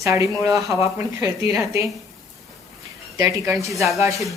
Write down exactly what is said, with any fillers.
साडीमुळं हवा पण खेळती राहते. त्या ठिकाणची जागा अशी